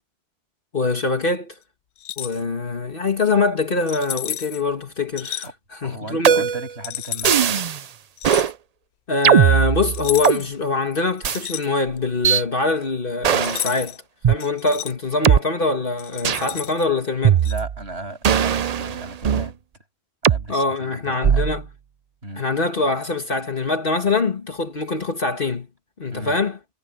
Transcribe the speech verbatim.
وشبكات، ويعني كذا مادة كده. وايه تاني برضه افتكر؟ هو كنت انت هو انت ليك لحد كام مادة اصلا؟ آه بص، هو مش هو عندنا ما بتحسبش بالمواد، بال... بعدد ال- الساعات. فاهم؟ هو انت كنت نظام معتمدة ولا آه، ساعات معتمدة ولا ترمات؟ لا انا انا انا ترمات. انا قبل اه السكاشن يعني احنا بتبقى عندنا امم احنا عندنا بتبقى على حسب الساعات. يعني المادة مثلا تاخد، ممكن تاخد ساعتين. انت امم فاهم؟